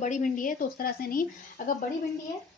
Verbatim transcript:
बड़ी भिंडी है तो उस तरह से नहीं, अगर बड़ी भिंडी है